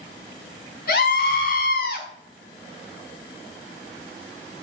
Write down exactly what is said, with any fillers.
(no speech)